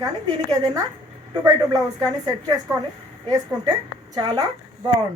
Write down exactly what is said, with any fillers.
కానీ దీనికి ఏదైనా టూ బై టూ బ్లౌజ్ కానీ సెట్ చేసుకొని వేసుకుంటే చాలా బాగుంటుంది.